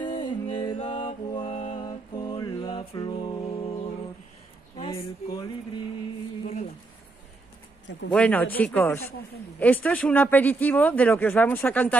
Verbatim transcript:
En el agua con la flor, el colibrí. Bueno, chicos, esto es un aperitivo de lo que os vamos a cantar.